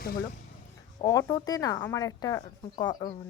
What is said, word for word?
হলো অটোতে না আমার একটা